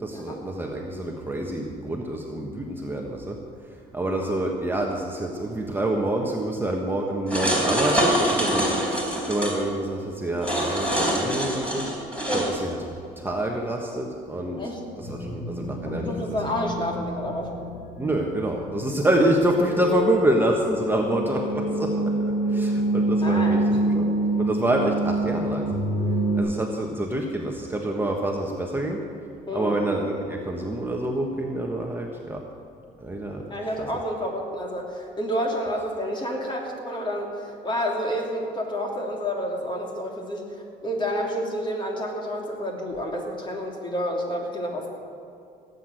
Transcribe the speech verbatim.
dass das halt eigentlich so ein crazy Grund ist, um wütend zu werden, weißt du? Aber das so, ja, das ist jetzt irgendwie drei Uhr morgens, du musst halt morgen, morgen arbeiten. Wenn man irgendwie sagt, dass sie ja, dann ist sie halt total gelastet und das war schon, also nach einer. Du musst dann auch nicht schlafen, oder was? Nö, genau. Das ist halt, ich durfte mich da vermöbeln lassen, so nach dem Motto. Und das war halt richtig schon. Und das war halt echt acht Jahre lang. Also es hat so, so durchgehen lassen. Es gab schon immer Phasen, dass es besser ging. Aber wenn dann ihr Konsum oder so hochging, dann war halt, ja. Ja, ich hatte auch so einen Verrückten, also in Deutschland war es dann nicht handgreiflich geworden, aber dann war also eh so ein Club der Hochzeit und so, aber das ist auch eine Story für sich. Und dann habe ich schon zu dem einen Tag nach der Hochzeit gesagt, du, am besten trennen uns wieder und ich glaube, ich gehe nach Osten.